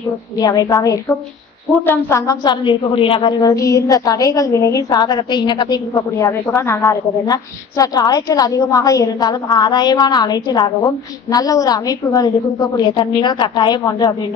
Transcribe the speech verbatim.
செய்யக்கூடிய அமைப்பாக இருக்கும். கூட்டம் சங்கம் சார்ந்து இருக்கக்கூடிய நபர்களுக்கு இந்த தடைகள் விலகி சாதகத்தை இணக்கத்தை கொடுக்கக்கூடிய அமைப்புகள் நல்லா இருக்குதுன்னா சற்று அலைச்சல் அதிகமாக இருந்தாலும் ஆதாயமான அலைச்சலாகவும் நல்ல ஒரு அமைப்புகள் இது கொடுக்கக்கூடிய தன்மைகள் கட்டாயம் ஒன்று அப்படின்னு